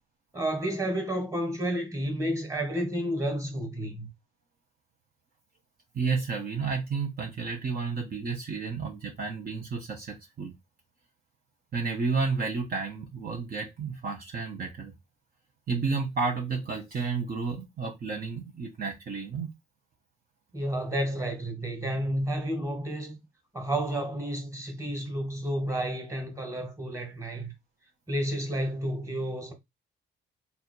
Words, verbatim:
Uh, this habit of punctuality makes everything run smoothly. Yes, sir. You know, I think punctuality one of the biggest reason of Japan being so successful. When everyone value time, work get faster and better. It become part of the culture and grow up learning it naturally. You know. Yeah, that's right, Ritik. And have you noticed how Japanese cities look so bright and colorful at night? Places like Tokyo